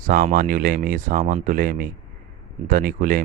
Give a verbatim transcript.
సామాన్యులేమి, సామంతులేమి, ధనికులేమి